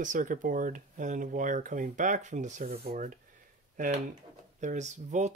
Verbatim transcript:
the circuit board and a wire coming back from the circuit board, and there is voltage